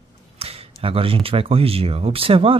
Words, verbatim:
Agora a gente vai corrigir, ó. Observar